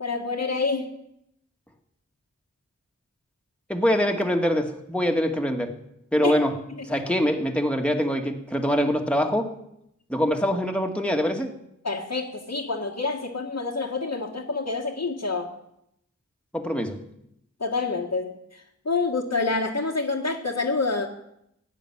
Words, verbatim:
para poner ahí. Voy a tener que aprender de eso, voy a tener que aprender. Pero bueno, ¿sabes qué? Me, me tengo que retirar, tengo que retomar algunos trabajos. Lo conversamos en otra oportunidad, ¿te parece? Perfecto, sí, cuando quieras, después me mandas una foto y me mostrás cómo quedó ese quincho. Compromiso. Totalmente. Un gusto, Lara. Estamos en contacto. Saludos.